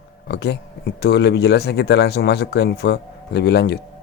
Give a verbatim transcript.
Oke, untuk lebih jelasnya kita langsung masuk ke info lebih lanjut.